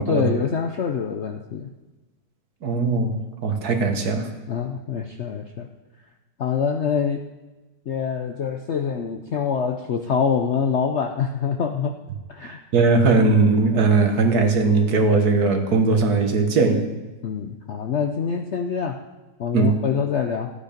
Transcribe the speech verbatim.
对，邮箱设置的问题。哦，哦，太感谢了。嗯，没事没事。好的，那也就是谢谢你听我吐槽我们老板。也很呃很感谢你给我这个工作上的一些建议。嗯，好，那今天先这样，我们回头嗯，再聊。